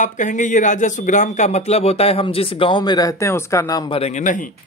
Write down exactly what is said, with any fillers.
आप कहेंगे ये राजस्व ग्राम का मतलब होता है हम जिस गांव में रहते हैं उसका नाम भरेंगे, नहीं।